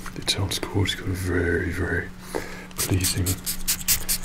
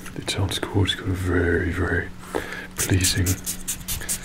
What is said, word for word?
It sounds cool. It's got a very, very pleasing